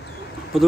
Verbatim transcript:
അപ്പോൾ